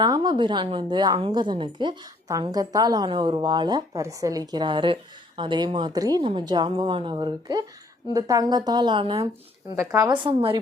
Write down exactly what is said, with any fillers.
ராமபிரான் வந்து அங்கதனுக்கு தங்கத்தால் ஆன ஒரு வாளை பரிசளிக்கிறாரு. அதே மாதிரி நம்ம ஜாம்பவான் அவருக்கு இந்த தங்கத்தால் ஆன இந்த கவசம் மாதிரி